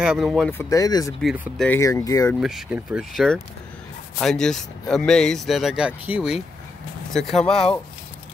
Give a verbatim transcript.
Having a wonderful day. There's a beautiful day here in Garrett, Michigan for sure. I'm just amazed that I got Kiwi to come out